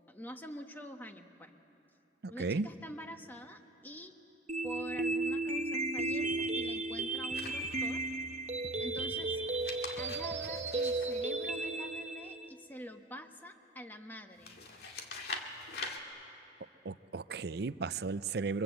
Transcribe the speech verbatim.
No hace muchos años, pues. Una chica Okey. está embarazada y por alguna causa fallece y la encuentra un doctor. Entonces, agarra el cerebro de la bebé y se lo pasa a la madre. O o okey, pasó el cerebro